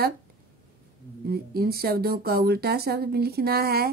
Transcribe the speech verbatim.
इन शब्दों का उल्टा शब्द भी लिखना है।